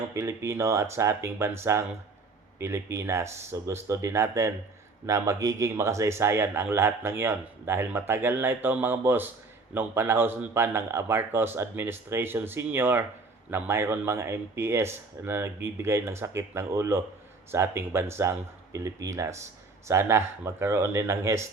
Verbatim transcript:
Pilipino at sa ating bansang Pilipinas. So gusto din natin na magiging makasaysayan ang lahat ng yon. Dahil matagal na ito mga boss, nung panahon pa ng Marcos Administration Senior na mayroon mga M P S na nagbibigay ng sakit ng ulo sa ating bansang Pilipinas. Sana magkaroon din ng